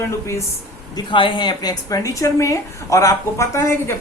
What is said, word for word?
Rupees दिखाए हैं अपने एक्सपेंडिचर में। और आपको पता है कि जब